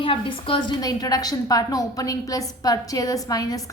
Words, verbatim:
We have discussed in the introduction part, no, opening plus purchases minus